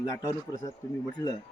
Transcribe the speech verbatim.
लाटाणू प्रसाद तुम्ही म्हटलं